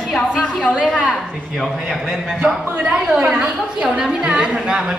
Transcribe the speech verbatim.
เขียวสีเขียวเลยค่ะสีเขียวใครอยากเล่นไหมครับยกมือได้เลยนะนี่ก็เขียวนะพี่นัท